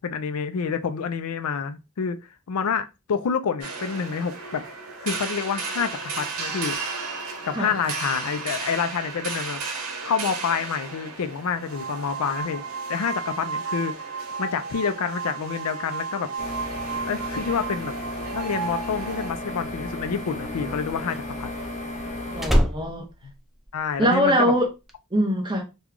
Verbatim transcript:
เป็นอนิเมะพี่แต่ผมดูอนิเมะมาคือประมาณว่าตัวคุโรโกะเนี่ยเป็นหนึ่งในหกแบบคือเขาจะเรียกว่าห้าจักรพรรดินะพี่กับห้าราชาไอ้แต่ไอ้ราชาเนี่ยเป็นหนึ่งเข้ามปลายใหม่คือเก่งมากๆจะอยู่ตอนมปลายนะพี่แต่ห้าจักรพรรดิเนี่ยคือมาจากที่เดียวกันมาจากโรงเรียนเดียวกันแล้วก็แบบเอ้ยที่ว่าเป็นแบบนักเรียนมอต้นที่เล่นบาสเกตบอลเก่งที่สุดในญี่ปุ่นนะพี่เขาเลยเรียกว่าห้าจักรพรรดิอ๋อใช่แล้แล้ววทีนี้มันแล้ก็วแบบอืมค่ะ